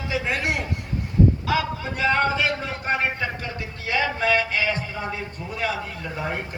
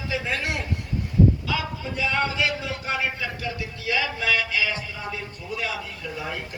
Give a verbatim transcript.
ਤੇ ਮੈਨੂੰ ਆ ਪੰਜਾਬ ਦੇ ਲੋਕਾਂ ਨੇ ਟੱਕਰ ਦਿੱਤੀ ਹੈ। ਮੈਂ ਇਸ ਤਰ੍ਹਾਂ ਦੇ ਯੋਧਿਆਂ ਦੀ ਲੜਾਈ